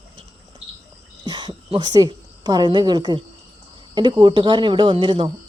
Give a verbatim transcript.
മൊസി പറയുന്നത് കേൾക്ക്. എൻ്റെ കൂട്ടുകാരൻ ഇവിടെ വന്നിരുന്നോ?